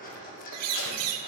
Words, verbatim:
(no speech)